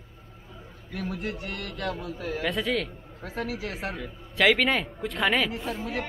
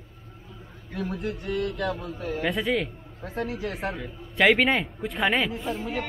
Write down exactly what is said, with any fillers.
नहीं मुझे चाहिए, क्या बोलते हैं, पैसा चाहिए? पैसा नहीं चाहिए सर। चाय पीना है, कुछ खाना है? नहीं सर मुझे